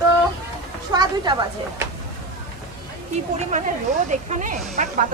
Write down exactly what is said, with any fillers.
তো সোয়া দুইটা বাজে, কি পরিমাণে রোদ এখানে।